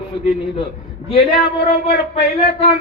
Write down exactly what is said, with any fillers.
गेल्याबरोबर पहिले काम